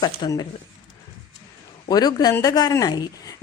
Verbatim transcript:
പത്തൊൻപത്. ഒരു ഗ്രന്ഥകാരനായി